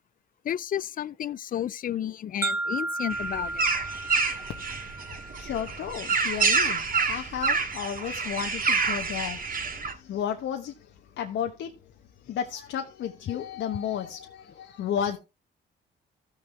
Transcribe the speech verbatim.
There's just something so serene and ancient about it. Kyoto, really? I have always wanted to go there. What was it about it that stuck with you the most? Was